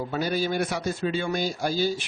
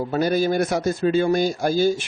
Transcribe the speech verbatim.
तो बने रहिए मेरे साथ इस वीडियो में। आइए